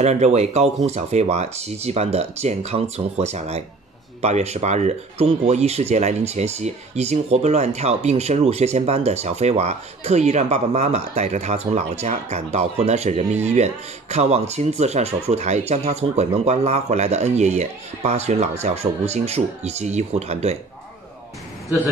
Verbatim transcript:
让这位高空小飞娃奇迹般的健康存活下来。八月十八日，中国一世节来临前夕，已经活蹦乱跳并深入学前班的小飞娃，特意让爸爸妈妈带着他从老家赶到湖南省人民医院，看望亲自上手术台将他从鬼门关拉回来的恩爷爷、八旬老教授吴金树以及医护团队。